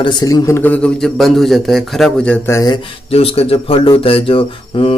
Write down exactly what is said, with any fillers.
हमारा ceiling fan कभी कभी जब बंद हो जाता है, खराब हो जाता है, जो उसका जो फॉल्ट होता है, जो